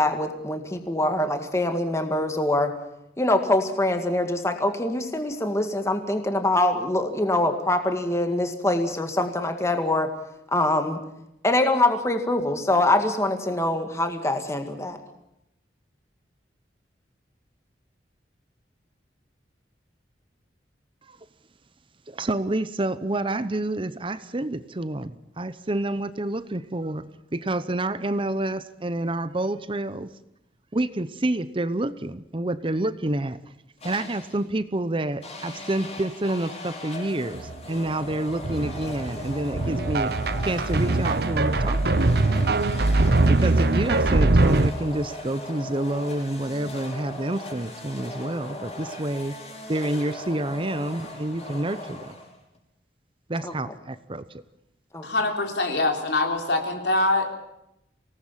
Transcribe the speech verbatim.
with when people are like family members or, you know, close friends, and they're just like, oh, can you send me some listings? I'm thinking about, you know, a property in this place or something like that, or, um, and they don't have a pre-approval. So I just wanted to know how you guys handle that. So Lisa, what I do is I send it to them. I send them what they're looking for, because in our M L S and in our Bold Trails, we can see if they're looking and what they're looking at. And I have some people that I've been sending them stuff for years, and now they're looking again, and then it gives me a chance to reach out to them and talk to them. Because if you don't send it to them, they can just go through Zillow and whatever and have them send it to them as well. But this way, they're in your C R M, and you can nurture them. That's okay. How I approach it. one hundred percent yes, and I will second that.